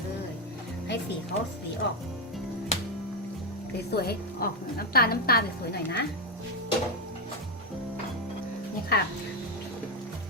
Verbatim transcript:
เลยให้สีเขาสีออกสวยๆออกน้ำตาลน้ำตาลสวยๆหน่อยนะนี่ค่ะ